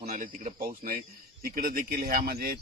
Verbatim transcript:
आले तिकडे पाऊस नाही, तिकडे देखील ह्या म्हणजे